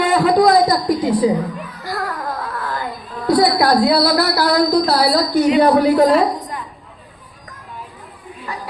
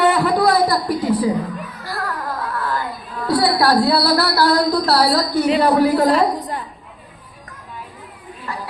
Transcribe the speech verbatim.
সেইটো এটা পিটিছে পিছে কাজিয়া লগা কাৰণটো তাইলৈ কি দিয়া বুলি ক'লে